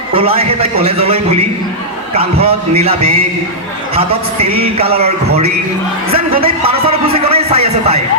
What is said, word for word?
ওলাইহে তাই কলেজলৈ বুলি কান্ধত নীলা বেগ, হাতত ষ্টীল কালাৰৰ ঘড়ী, যেন গোটেই পাৰচাৰ গুচি গ'লেই চাই আছে তাই।